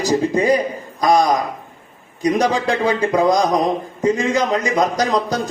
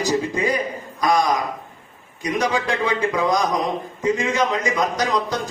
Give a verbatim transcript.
చెబితే ఆ కింద పడ్డటువంటి ప్రవాహం తెలివిగా మళ్ళీ భర్తని మొత్తం